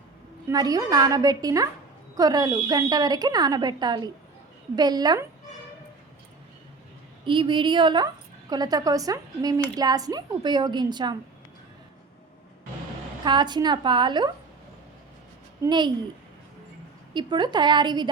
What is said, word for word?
మరియు నానబెట్టిన కొర్రలు గంట వరకు నానబెట్టాలి. బెల్లం, ఈ వీడియోలో కొలత కోసం మేము ఈ గ్లాస్ని ఉపయోగించాం. కాచిన పాలు, నెయ్యి. ఇప్పుడు తయారీ విధానం